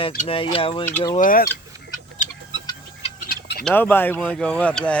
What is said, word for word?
Now y'all wanna go up? Nobody wanna go up that.